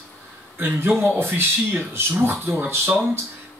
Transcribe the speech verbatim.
Een jonge officier zwoegt door het zand